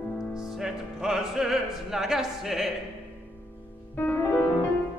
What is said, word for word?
Cette poseuse l'agaçait.